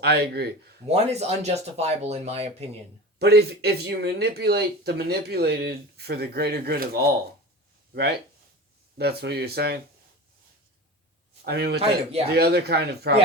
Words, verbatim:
I agree. One is unjustifiable in my opinion. But if if you manipulate the manipulated for the greater good of all, right? That's what you're saying? I mean, with kind the, of, yeah. the other kind of problem.